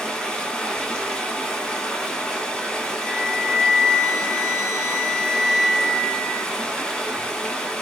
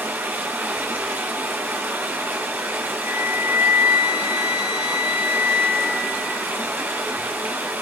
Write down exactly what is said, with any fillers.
(no speech)